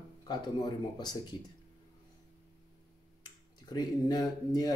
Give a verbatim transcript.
ką tu nori man pasakyti. Tikrai ne, nėra